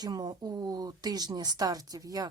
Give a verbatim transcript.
бачимо у тижні стартів, як